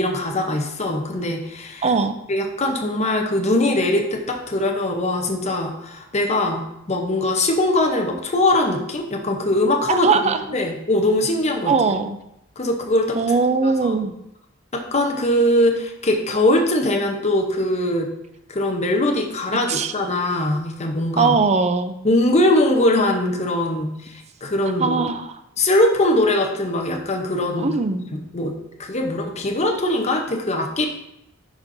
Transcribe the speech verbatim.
이런 가사가 있어. 근데 어, 약간 정말 그 눈이 내릴 때 딱 들으면 와 진짜 내가 막 뭔가 시공간을 막 초월한 느낌? 약간 그 음악 하나 듣는데 오 너무 신기한 거 있지. 어, 그래서 그걸 딱 들으면서 오, 약간 그 이렇게 겨울쯤 되면 또 그 그런 멜로디 가락이 그치. 있잖아. 그러니까 뭔가 어, 몽글몽글한 그런 그런 뭐 아, 실로폰 노래 같은 막 약간 그런 음, 뭐 그게 뭐라고 비브라톤인가? 하여튼 그 악기